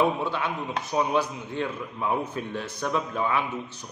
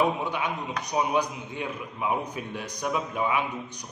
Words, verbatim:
لو المريض عنده نقصان وزن غير معروف السبب، لو عنده